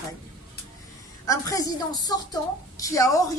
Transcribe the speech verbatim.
Un président sortant qui a orienté